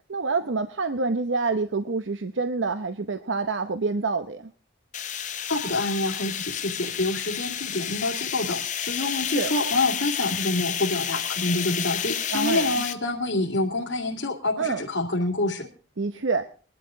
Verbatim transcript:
那我要怎么判断这些案例和故事是真的还是被夸大或编造的呀？靠谱的案例会具体细节，比如时间、地点、领导机构等。使用据说、网友分享这种模糊表达，可能度就比较低。常规内容一般会以有公开研究，而不是只靠个人故事。的确。